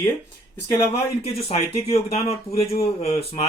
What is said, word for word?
इसके अलावा इनके जो साहित्यिक योगदान और पूरे जो समाज